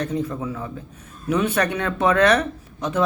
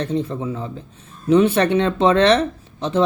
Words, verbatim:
এখানে ইকফা করতে হবে। নুন সাকিনের পরে অথবা